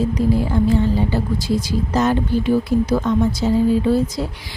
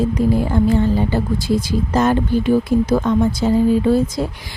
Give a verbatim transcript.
দিনে আমি আলনাটা গুছিয়েছি তার ভিডিও কিন্তু আমার চ্যানেলে রয়েছে।